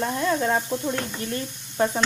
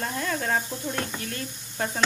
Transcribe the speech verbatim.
है। अगर आपको थोड़ी गीली पसंद